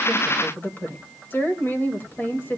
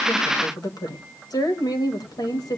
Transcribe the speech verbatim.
over the pudding. Serve merely with plain